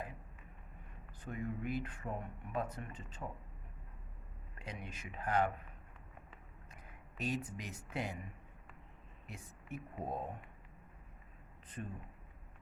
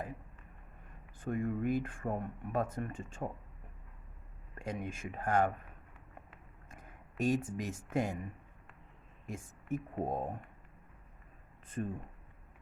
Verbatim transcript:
So you read from bottom to top, and you should have eight base ten is equal to